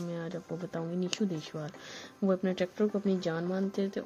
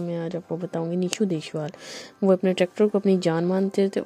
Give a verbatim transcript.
मैं आज आपको बताऊंगी नीशू देशवाल। वो अपने ट्रैक्टर को अपनी जान मानते थे